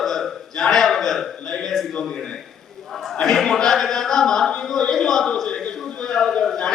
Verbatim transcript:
જાણ્યા વગર લઈ લે સીધો નિર્ણય. અહીં મોટા કદાના માનવીનો એ જ વાતો છે કે શું જોયા વગર